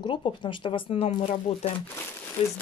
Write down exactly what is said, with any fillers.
группу, потому что в основном мы работаем с